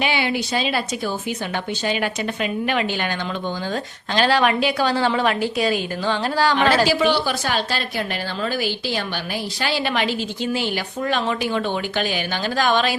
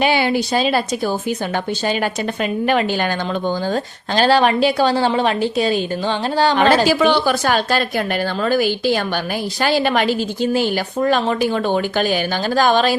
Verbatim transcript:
ആയതുകൊണ്ട് ഇഷാനിയുടെ അച്ഛയ്ക്ക് ഓഫീസുണ്ട്. അപ്പോൾ ഇഷാനിയുടെ അച്ഛൻ്റെ ഫ്രണ്ടിന്റെ വണ്ടിയിലാണ് നമ്മൾ പോകുന്നത്. അങ്ങനെ ആ വണ്ടിയൊക്കെ വന്ന് നമ്മൾ വണ്ടി കയറിയിരുന്നു. അങ്ങനെ അവിടെ എത്തിയപ്പോഴോ കുറച്ച് ആൾക്കാരൊക്കെ ഉണ്ടായിരുന്നു. നമ്മളോട് വെയിറ്റ് ചെയ്യാൻ പറഞ്ഞേ. ഇഷാനി എന്റെ മടിയിൽ ഇരിക്കുന്നേ ഇല്ല, ഫുൾ അങ്ങോട്ടും ഇങ്ങോട്ടും ഓടിക്കളിയായിരുന്നു. അങ്ങനെ അവർ